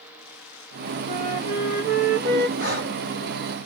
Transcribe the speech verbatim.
(no speech)